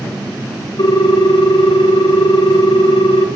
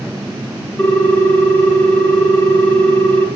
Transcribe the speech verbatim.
(no speech)